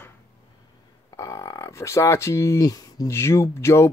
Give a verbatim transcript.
Uh, Versace, Jupe, Joe